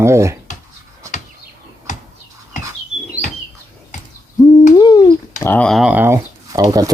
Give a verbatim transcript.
เอ้ยเอาเอาเอาเอากัน